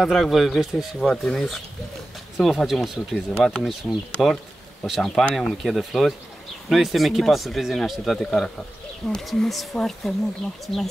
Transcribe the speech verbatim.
Drag vă iubește și v-a trimis să vă facem o surpriză. V-a trimis un tort, o șampanie, un buchet de flori. Noi suntem echipa surprizei neașteptate Caracal. Mulțumesc foarte mult, mulțumesc.